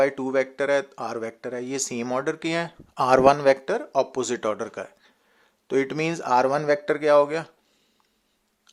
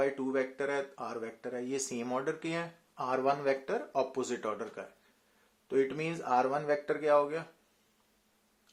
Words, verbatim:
By two vector है, are vector है, ये सेम ऑर्डर के हैं, are one vector opposite order का है। तो it means are one vector क्या हो गया,